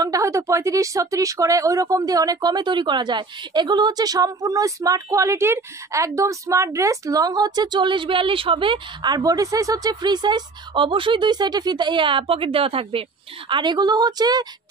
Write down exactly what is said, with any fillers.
রংটা হয়তো পঁয়ত্রিশ ছত্রিশ করে ওই রকম দিয়ে অনেক কমে তৈরি করা যায়। এগুলো হচ্ছে সম্পূর্ণ স্মার্ট কোয়ালিটির একদম স্মার্ট ড্রেস। লং হচ্ছে চল্লিশ বিয়াল্লিশ হবে, আর বডি সাইজ হচ্ছে ফ্রি সাইজ, অবশ্যই দুই সাইডে ফিতা পকেট দেওয়া থাকবে। আর এগুলো হচ্ছে